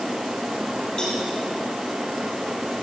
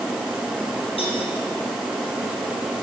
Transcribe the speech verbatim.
(no speech)